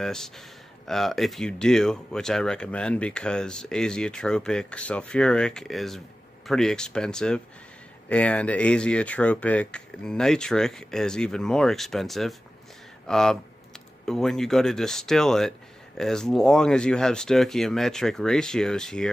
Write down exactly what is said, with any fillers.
this. Uh, if you do, which I recommend, because azeotropic sulfuric is pretty expensive, and azeotropic nitric is even more expensive. Uh, when you go to distill it, as long as you have stoichiometric ratios here,